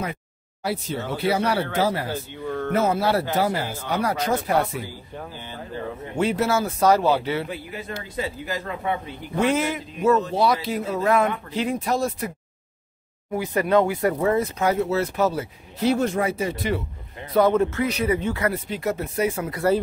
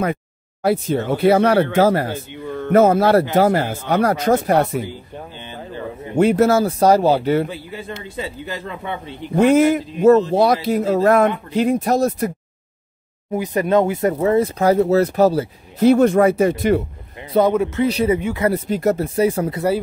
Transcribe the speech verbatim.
my rights here, no, okay? I'm not a dumbass. No, I'm not a dumbass. I'm not trespassing. We've been on the sidewalk, dude. But you guys already said you guys were on property. He we were walking around. He didn't tell us to. We said no. We said where is private, where is public. He was right there too. So I would appreciate if you kind of speak up and say something, because I even